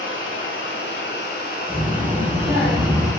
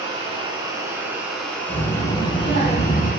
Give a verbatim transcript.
Yeah,